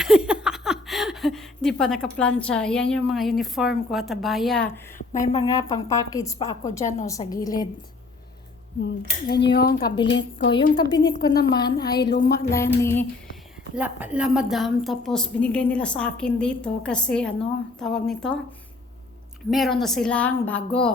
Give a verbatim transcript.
Di pa nakaplansya. Yan yung mga uniform ko at abaya. May mga pang-package pa ako dyan o sa gilid. Hmm. Yan yung kabinet ko. Yung kabinet ko naman ay luma lang ni La, La Madam. Tapos binigay nila sa akin dito kasi ano, tawag nito, meron na silang bago.